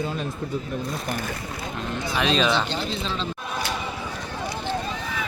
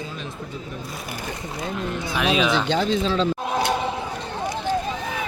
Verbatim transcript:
అది కదా